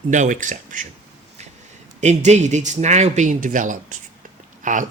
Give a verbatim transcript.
no exception. Indeed, it's now being developed uh,